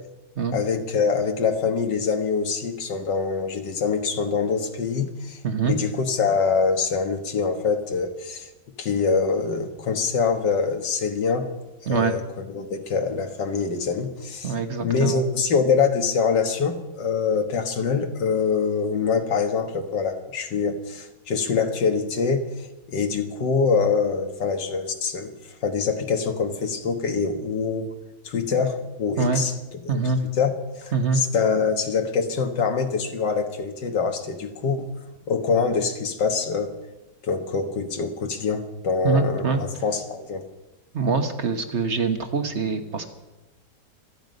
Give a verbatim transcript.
Mmh. avec, euh, avec la famille, les amis aussi qui sont dans, j'ai des amis qui sont dans d'autres pays. Et du Mhm. coup, ça, c'est un outil en fait euh, qui euh, conserve euh, ces liens Ouais, euh, qu'on a avec euh, la famille et les amis. ouais, Mais exactement. aussi au-delà de ces relations euh, personnelles, euh, moi par exemple, voilà, je suis, je suis l'actualité et du coup, euh, voilà, je, c'est- enfin, des applications comme Facebook et ou Twitter ou Ouais. X, Mhm. Twitter, Mhm. ça- ces applications me permettent de suivre l'actualité et de rester du coup au courant de ce qui se passe euh, donc au, quoti- au quotidien Mhm. dans, Ouais. en France par exemple. Moi, ce que, ce que j'aime trop, c'est parce